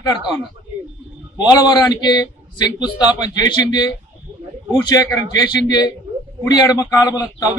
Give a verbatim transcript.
మాట్లాడుతా ఉన్నా. పోలవరానికి శంకుస్థాపన చేసింది, భూసేకరణ చేసింది, కుడి ఎడమ కాలువల తవ్వి